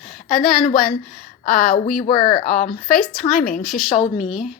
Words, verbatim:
And then when uh, we were um, FaceTiming, she showed me